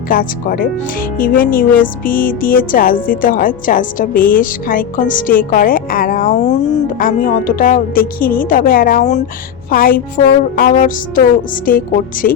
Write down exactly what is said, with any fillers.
কাজ করে। Even USB দিয়ে চার্জ দিতে হয়, চার্জটা বেশ খানিকক্ষণ স্টে করে। অ্যারাউন্ড আমি অতটা দেখিনি, তবে অ্যারাউন্ড ফাইভ ফোর আওয়ার্স তো স্টে করছেই।